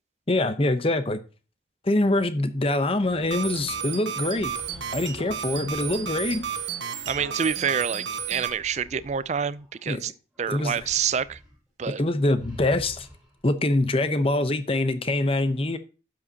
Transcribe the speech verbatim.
Yeah, yeah, exactly. They didn't rush D- Dalama, and it was it looked great. I didn't care for it, but it looked great. I mean, to be fair, like animators should get more time It, because it their was lives suck. it But was the best looking Dragon Ball Z thing that came out in years.